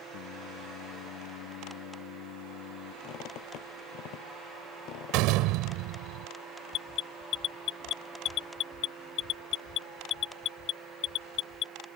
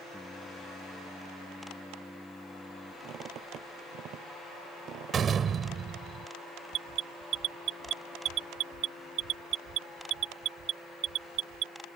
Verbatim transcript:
(no speech)